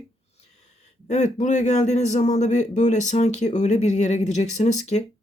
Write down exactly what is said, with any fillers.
Evet, buraya geldiğiniz zaman da bir böyle sanki öyle bir yere gideceksiniz ki